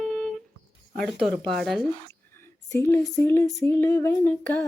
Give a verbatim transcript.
அடுத்த ஒரு பாடல். சிலு சிலு சிலுவென